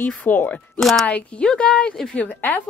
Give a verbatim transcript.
before. Like, you guys, if you've ever